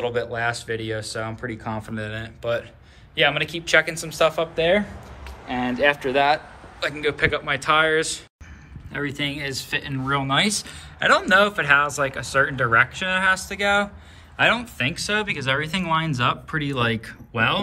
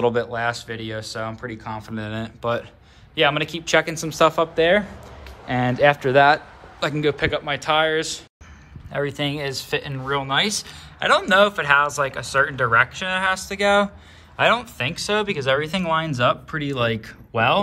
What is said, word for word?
a little bit last video, so I'm pretty confident in it. But yeah, I'm gonna keep checking some stuff up there, and after that I can go pick up my tires. Everything is fitting real nice. I don't know if it has like a certain direction it has to go. I don't think so, because everything lines up pretty like well.